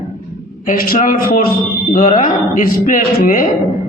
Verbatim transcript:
external force ద్వారా displaced way